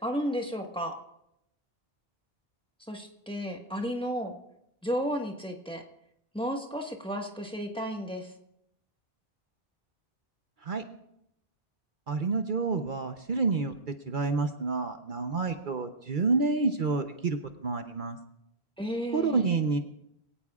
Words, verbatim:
あるんでしょうか？そして、アリの女王についてもう少し詳しく知りたいんです。はい。アリの女王は種類によって違いますが、長いとじゅうねん以上生きることもあります。えコロニーえ。に